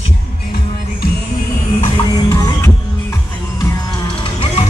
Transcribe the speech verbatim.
(no speech)